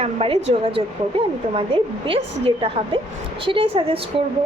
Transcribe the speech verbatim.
নাম্বারে যোগাযোগ করবে। আমি তোমাদের বেস্ট যেটা হবে সেটাই সাজেস্ট করব।